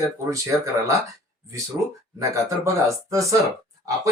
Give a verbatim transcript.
करून शेअर करायला विसरू नका. तर बघा, तर सर आपण